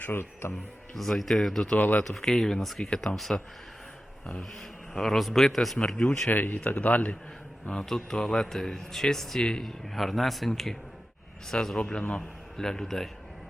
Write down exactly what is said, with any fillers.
Що там зайти до туалету в Києві, наскільки там все розбите, смердюче і так далі. А тут туалети чисті, гарнесенькі, все зроблено для людей.